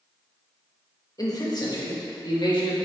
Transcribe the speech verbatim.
In the fifth century, the invasion of